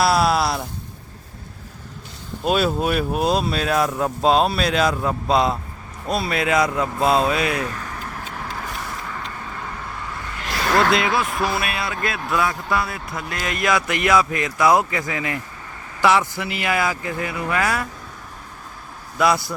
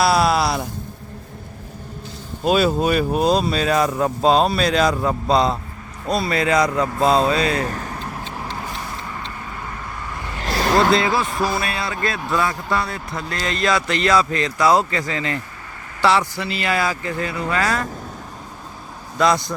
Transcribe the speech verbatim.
यार ओए होए हो मेरा रब्बा ओ मेरा रब्बा ओ मेरा रब्बा ओए ਉਹ ਦੇਖੋ ਸੋਨੇ ਵਰਗੇ ਦਰਖਤਾਂ ਦੇ ਥੱਲੇ ਅਈਆ ਤਈਆ ਫੇਰਤਾ ਉਹ ਕਿਸੇ ਨੇ ਤਰਸ ਨਹੀਂ ਆਇਆ ਕਿਸੇ ਨੂੰ ਹੈ ਦੱਸ